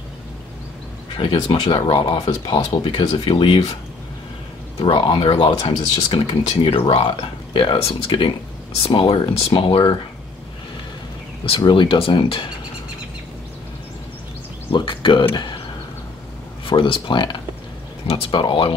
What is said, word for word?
Try to get as much of that rot off as possible, because if you leave the rot on there, a lot of times it's just going to continue to rot. Yeah, this one's getting smaller and smaller. This really doesn't look good for this plant. That's about all I want.